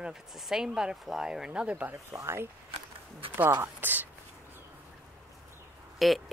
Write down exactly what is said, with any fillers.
I don't know if it's the same butterfly or another butterfly, but it